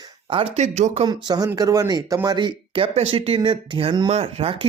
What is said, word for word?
આર્થિક જોખમ સહન કરવાની તમારી કેપેસિટીને ધ્યાનમાં રાખી